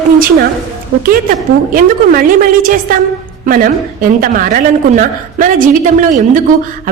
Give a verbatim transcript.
ప్రయత్నించినా ఒకే తప్పు ఎందుకు మళ్ళీ మళ్ళీ చేస్తాం? మనం ఎంత మారాలనుకున్నా మన జీవితంలో ఎందుకు